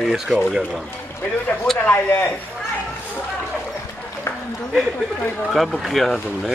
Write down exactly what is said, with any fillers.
Let's go together. ไม่รู้จะพูดอะไรเลย Kabukiya